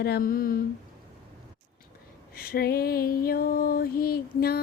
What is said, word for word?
श्रेयो हि ज्ञानम्